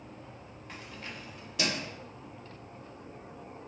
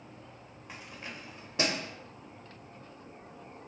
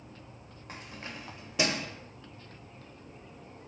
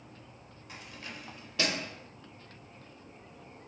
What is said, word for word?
(no speech)